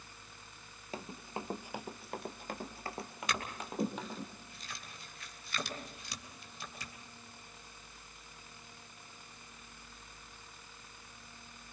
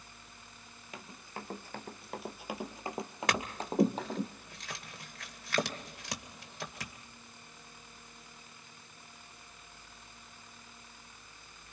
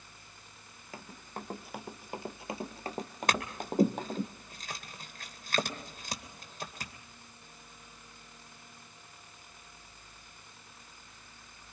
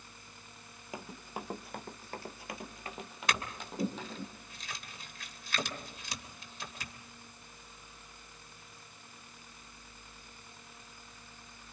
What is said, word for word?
(no speech)